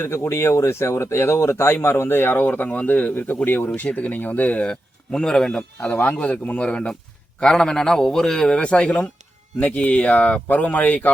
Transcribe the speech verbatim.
இருக்கக்கூடிய ஒரு ஒரு ஏதோ ஒரு தாய்மார் வந்து யாரோ ஒருத்தவங்க வந்து விற்கக்கூடிய ஒரு விஷயத்துக்கு நீங்கள் வந்து முன்வர வேண்டும், அதை வாங்குவதற்கு முன்வர வேண்டும். காரணம் என்னன்னா, ஒவ்வொரு விவசாயிகளும் இன்னைக்கு பருவமழை